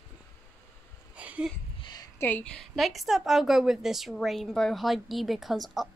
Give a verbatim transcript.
Okay, next up I'll go with this rainbow Huggy because